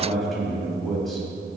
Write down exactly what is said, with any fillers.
left what